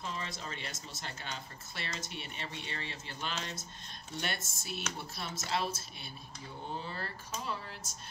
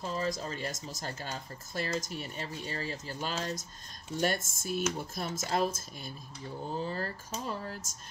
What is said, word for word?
cards. Already asked Most High God for clarity in every area of your lives. Let's see what comes out in your cards.